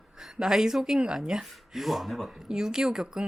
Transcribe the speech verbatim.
나이 속인 거 아니야? 이거 안 해봤대. 육이오 겪은